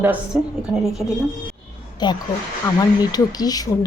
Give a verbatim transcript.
আসছে, এখানে রেখে দিলাম। দেখো আমার মিঠু কি সুন্দর